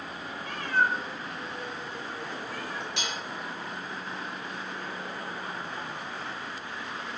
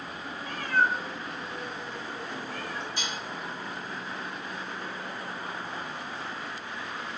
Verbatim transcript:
(no speech)